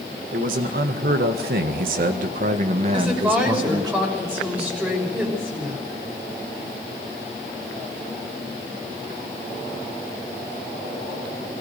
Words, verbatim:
It was an unheard of thing, he said, depriving a man of his advisor caught in some stray hits.